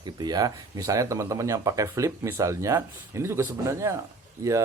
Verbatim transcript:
gitu ya. Misalnya teman-teman yang pakai flip misalnya, ini juga sebenarnya ya